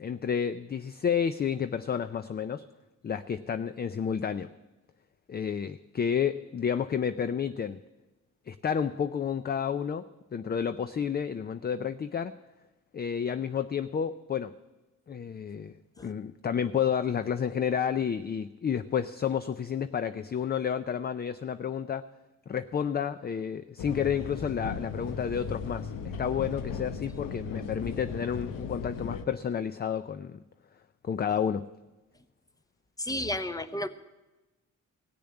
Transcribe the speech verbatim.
entre dieciséis y veinte personas más o menos las que están en simultáneo, eh, que digamos que me permiten estar un poco con cada uno dentro de lo posible en el momento de practicar, eh, y al mismo tiempo, bueno, eh, también puedo darles la clase en general y, y, y después somos suficientes para que si uno levanta la mano y hace una pregunta, responda eh, sin querer incluso la, la pregunta de otros más. Está bueno que sea así porque me permite tener un, un contacto más personalizado con, con cada uno. Sí, ya me imagino.